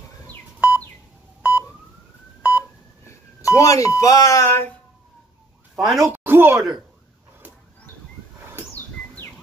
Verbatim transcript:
twenty-five. Final quarter.